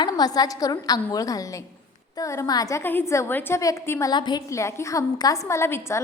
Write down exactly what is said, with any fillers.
आणि मसाज करून आंघोळ घालणे. तर माझ्या काही जवळच्या व्यक्ती मला भेटल्या की हमखास मला विचार